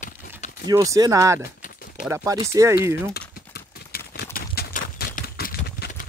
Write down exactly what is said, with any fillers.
E você nada. Pode aparecer aí, viu?